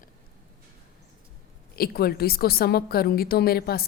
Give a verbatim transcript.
equal to, इसको sum up करूँगी तो मेरे पास